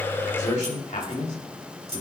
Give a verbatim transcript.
exertion, happiness.